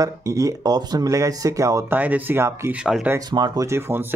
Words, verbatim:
ये ऑप्शन मिलेगा। इससे क्या होता है, जैसे कि आपकी अल्ट्रा स्मार्ट वॉच फोन से